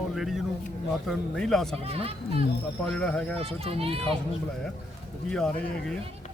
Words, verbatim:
lady ਨੂੰ ਮਾਤਾ ਨਹੀਂ ਲਾ ਸਕਦੇ ਨਾ ਆਪਾਂ ਜਿਹੜਾ ਹੈਗਾ ਐਸ ਐਚ ਓ ਮੀਰ ਖਾਸ ਨੂੰ ਬੁਲਾਇਆ ਉਹ ਵੀ ਆ ਰਹੇ ਹੈਗੇ ਆ